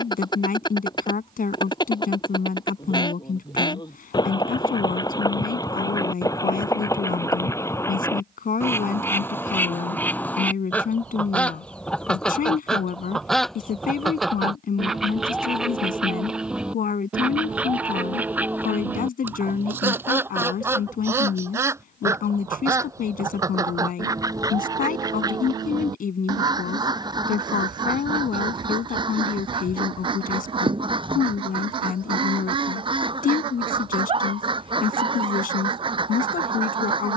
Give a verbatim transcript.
that night in the character of two gentlemen upon walking through, and afterwards we made our way quietly to London. Miss McCoy went on to Harrow, and I returned to New York. The train, however, is a favorite one among Manchester businessmen who are returning from town, for it does the journey in four hours and twenty minutes, with only three stoppages upon the way. In spite of the inclement evening it was, therefore fairly well filled upon the occasion of which I spoke, in England and in America, teemed with suggestions and suppositions, most of which were